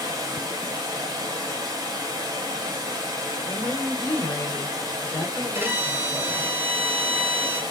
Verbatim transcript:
O M G, lady. That's a racist.